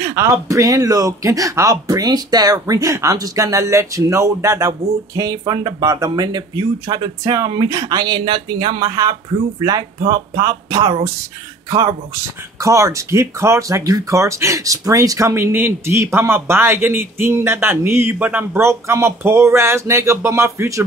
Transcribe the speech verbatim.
I've been looking, I've been staring. I'm just gonna let you know that I would came from the bottom. And if you try to tell me I ain't nothing, I'ma have proof like pop pop paros. Carros, cards, gift cards, I give cards. Spring's coming in deep. I'ma buy anything that I need, but I'm broke. I'm a poor ass nigga, but my future